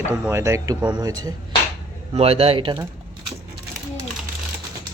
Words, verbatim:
তো ময়দা একটু কম হয়েছে। ময়দা এটা না